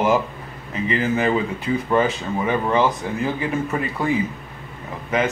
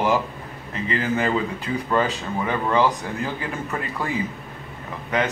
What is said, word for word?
up and get in there with a toothbrush and whatever else, and you'll get them pretty clean. You know, that's